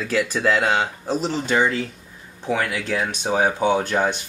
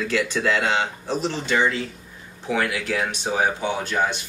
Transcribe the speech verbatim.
to get to that uh, a little dirty point again, so I apologize